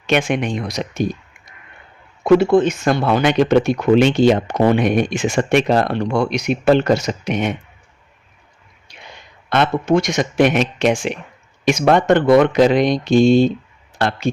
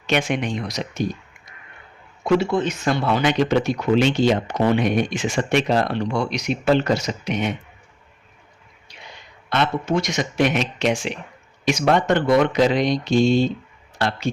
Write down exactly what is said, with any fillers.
कैसे नहीं हो सकती। खुद को इस संभावना के प्रति खोलें कि आप कौन हैं। इस सत्य का अनुभव इसी पल कर सकते हैं। आप पूछ सकते हैं कैसे। इस बात पर गौर करें कि आपकी